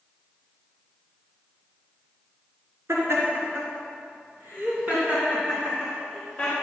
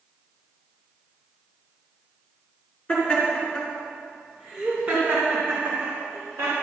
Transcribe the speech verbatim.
(no speech)